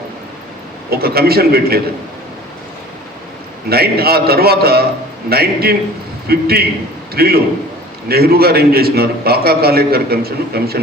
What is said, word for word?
ఒక కమిషన్ పెట్టలేదు. నైన్ ఆ తర్వాత నైన్టీన్ ఫిఫ్టీ త్రీలో నెహ్రూ గారు ఏం చేసినారు, కాకా కాలేకర్ కమిషన్ కమిషన్